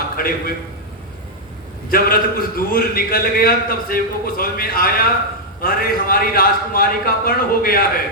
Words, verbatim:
खड़े हुए। जब रथ कुछ दूर निकल गया तब सेवकों को समझ में आया, अरे हमारी राजकुमारी का अपहरण हो गया है।